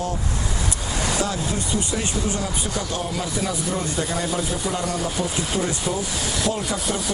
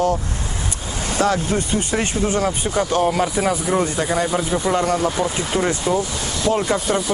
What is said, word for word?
Tak, słyszeliśmy dużo na przykład o Martyna z Gruzji, taka najbardziej popularna dla polskich turystów. Polka, która